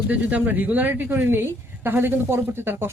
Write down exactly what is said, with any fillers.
যদি আমরা রেগুলারিটি করে নিই তাহলে কিন্তু পরবর্তীতে তার কষ্ট